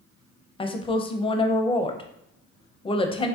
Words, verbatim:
I suppose he won a reward. Will a ten